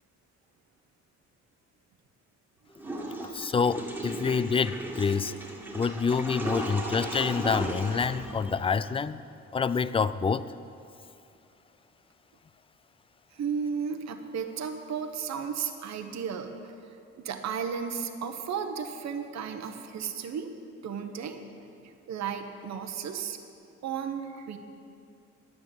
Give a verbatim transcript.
So, if we did Greece, would you be more interested in the mainland or the Iceland, or a bit of both? Hmm, a bit of both sounds ideal. The islands offer different kind of history, don't they? Like Knossos on Crete.